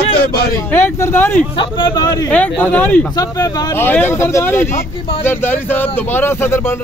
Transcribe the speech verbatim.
एक जरदारी सब पे भारी, एक जरदारी सब पे भारी, एक जरदारी। जरदारी साहब दोबारा सदर बन